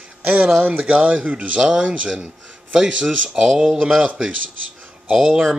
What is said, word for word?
And I'm the guy who designs and faces all the mouthpieces. All our